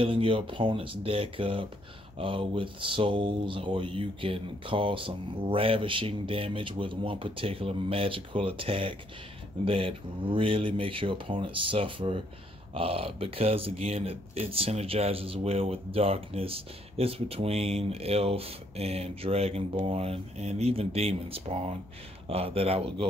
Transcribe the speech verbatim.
filling your opponent's deck up uh, with souls, or you can cause some ravishing damage with one particular magical attack that really makes your opponent suffer. Uh, because again, it, it synergizes well with darkness. It's between elf and dragonborn and even demon spawn uh, that I would go